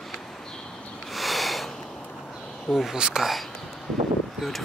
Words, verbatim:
Beautiful sky. Beautiful.